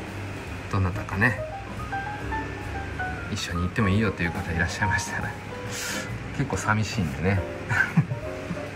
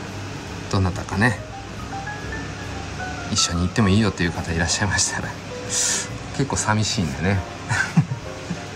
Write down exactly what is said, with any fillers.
どなたかね一緒に行ってもいいよっていう方いらっしゃいましたら結構寂しいんでね